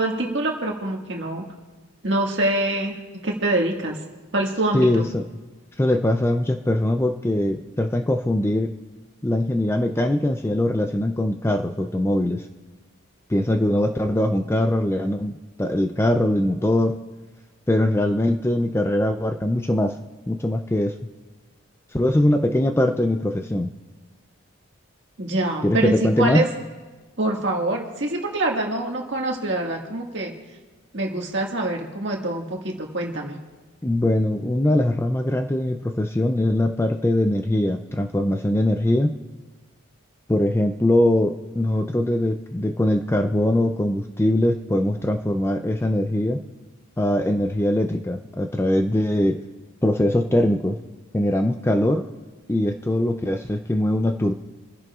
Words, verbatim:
el título, pero como que no, no sé a qué te dedicas. ¿Cuál es tu Sí, ámbito? eso, eso le pasa a muchas personas porque tratan de confundir la ingeniería mecánica, en sí lo relacionan con carros, automóviles. Piensa que uno va a estar debajo de un carro, le dan un ta- el carro, el motor, pero realmente mi carrera abarca mucho más, mucho más que eso. Solo eso es una pequeña parte de mi profesión. Ya, ¿Quieres pero que en te sí, cuente ¿cuál más? es? Por favor. Sí, sí, porque la verdad no, no conozco, y la verdad como que me gusta saber como de todo un poquito. Cuéntame. Bueno, una de las ramas grandes de mi profesión es la parte de energía, transformación de energía. Por ejemplo, nosotros desde- de- con el carbón o combustibles podemos transformar esa energía a energía eléctrica a través de procesos térmicos. Generamos calor y esto lo que hace es que mueve una tur-